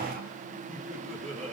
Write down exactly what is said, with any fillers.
(no speech)